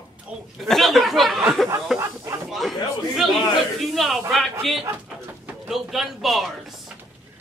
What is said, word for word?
Oh, Philly Brook. Philly Brook, you know how rock get. No gun bars.